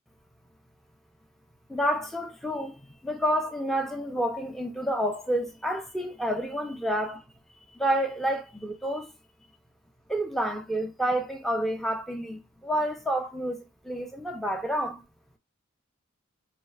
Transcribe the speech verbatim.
That's so true because imagine walking into the office and seeing everyone wrapped right, like Brutos in blanket, typing away happily while soft music plays in the background.